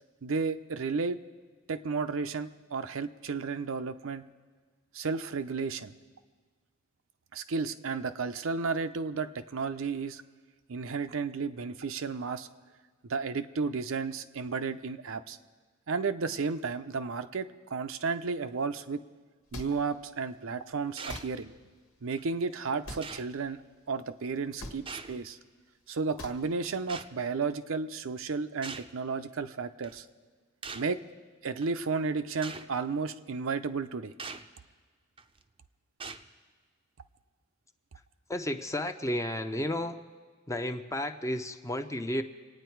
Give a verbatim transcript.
They relate tech moderation or help children development self-regulation skills and the cultural narrative that technology is inherently beneficial mask the addictive designs embedded in apps, and at the same time the market constantly evolves with new apps and platforms appearing, making it hard for children or the parents keep space. So the combination of biological social and technological factors make early phone addiction almost inevitable today. Yes, exactly. And you know, the impact is multi layered.